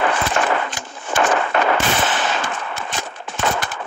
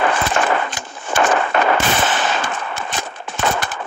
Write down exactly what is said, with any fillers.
(no speech)